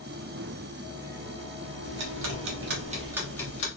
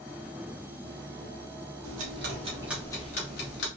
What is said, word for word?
(no speech)